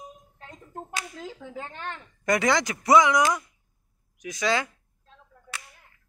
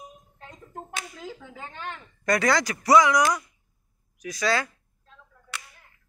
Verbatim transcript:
Kayak kecupan, Pri, bandengan. Bandengan jebol, no? Sise.